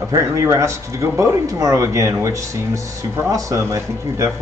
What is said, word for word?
Apparently you were asked to go boating tomorrow again, which seems super awesome. I think you definitely